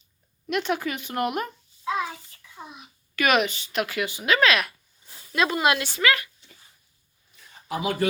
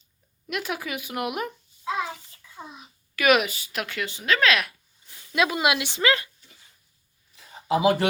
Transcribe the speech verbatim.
Ne takıyorsun oğlum? Aşka. Göz takıyorsun değil mi? Ne bunların ismi? Ama göz